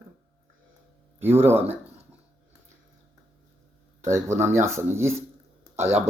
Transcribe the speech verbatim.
пів рами. Та як вона м'яса не їсть, а я